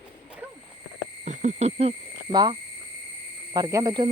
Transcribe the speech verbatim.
വാ പറിക്കാൻ പറ്റുമോ?